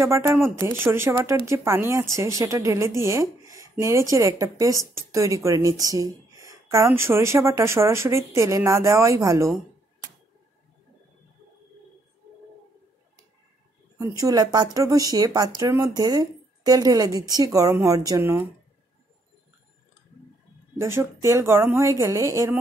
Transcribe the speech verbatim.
Butter মধ্যে সরিষা butter যে পানি আছে সেটা ঢেলে দিয়ে নেড়েচেড়ে একটা পেস্ট তৈরি করে নিচ্ছি, কারণ সরিষা বাটা সরাসরি তেলে না দেওয়াই ভালো। এখন চুলায় পাত্র বসিয়ে পাত্রের মধ্যে তেল ঢেলে দিচ্ছি গরম হওয়ার জন্য। দর্শক, তেল গরম হয়ে গেলে এর